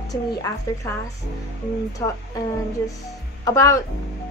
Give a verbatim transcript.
to me after class and talk and just about